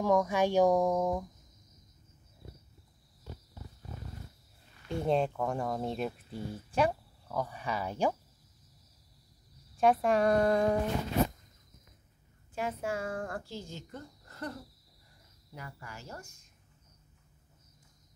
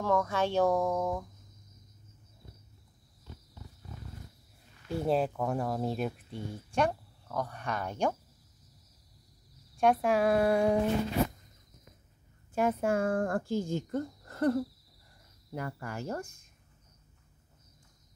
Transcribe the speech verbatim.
おはよう。美猫のミルクティーちゃん、おはよう。茶さん。茶さん、あきじく。仲良し。